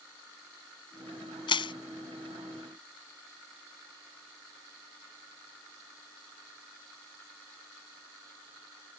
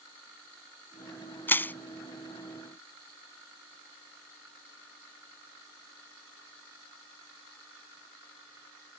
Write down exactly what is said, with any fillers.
(no speech)